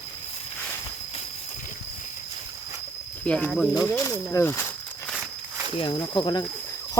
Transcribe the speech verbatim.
เขี่ยอีกบนเนาะเออเขี่ยมันเขากำลัง